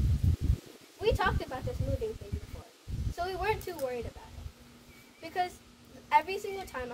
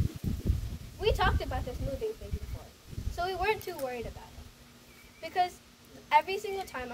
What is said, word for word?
We talked about this moving thing before, so we weren't too worried about it. Because every single time